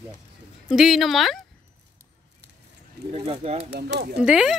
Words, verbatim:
Hindi naman. Hindi.